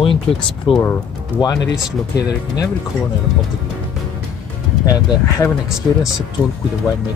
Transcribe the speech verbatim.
Going to explore wineries located in every corner of the globe and uh, have an experience to talk with the winemaker.